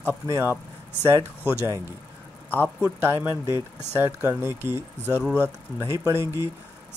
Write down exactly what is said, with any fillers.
अपने आप सेट हो जाएंगी। आपको टाइम एंड डेट सेट करने की ज़रूरत नहीं पड़ेगी।